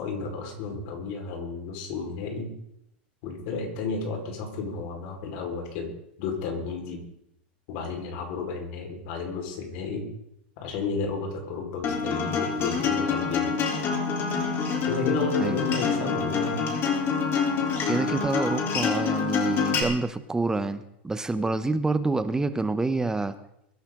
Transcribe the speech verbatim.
فاينل أصلا أو هي عن نص النهائي، والفرق التانية تقعد تصفي مع بعضها في الأول كده دور تمهيدي، وبعدين يلعبوا ربع النهائي بعدين نص النهائي عشان يلاقوا بطل أوروبا مستنيين كده كده هم هيكونوا هيكسبوا. كده كده اوروبا يعني جامدة في الكورة يعني، بس البرازيل برضو وامريكا الجنوبية